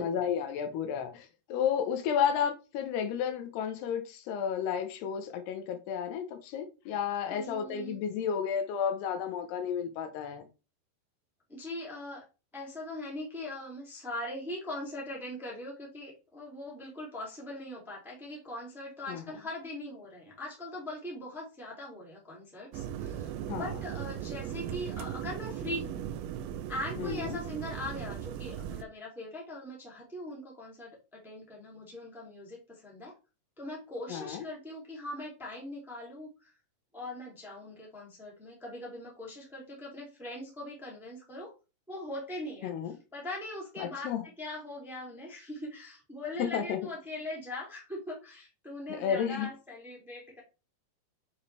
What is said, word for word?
मज़ा ही आ गया पूरा। तो उसके बाद आप फिर रेगुलर कॉन्सर्ट्स अ, लाइव शोज़ अटेंड करते आ रहे हैं तब से? या ऐसा होता है कि उम, बिज़ी हो गए तो अब ज़्यादा मौका नहीं मिल पाता है? जी अ, ऐसा तो है नहीं कि अ, मैं सारे ही कॉन्सर्ट अटेंड कर रही हूँ क्योंकि वो वो बिल्कुल पॉसिबल नहीं हो पाता है क्योंकि कॉन्सर्ट तो हाँ, आजकल हाँ। हर दिन ही हो रहे हैं। आजकल तो बल्कि बहुत ज़्यादा हो रहे हैं कॉन्सर्ट्स। बट हाँ। अ, जैसे कि अ, अगर मैं फ्री हूँ एंड हुँ, कोई हुँ। ऐसा सिंगर आ गया जो कि मतलब मेरा फेवरेट है और मैं चाहती हूँ उनका कॉन्सर्ट अटेंड करना, मुझे उनका म्यूज़िक पसंद है, तो मैं कोशिश हाँ। करती हूँ कि हाँ, मैं टाइम निकालूँ और मैं जाऊँ उनके कॉन्सर्ट में। कभी-कभी मैं कोशिश करती हूँ कि अपने फ्रेंड्स को भी कन्विंस करूँ, वो होते नहीं हैं। हुँ। पता नहीं उसके बाद अच्छा। से क्या हो गया उन्हें बोलने लगे तू अकेले जा तूने अरे! ज़्यादा सेलिब्रेट कर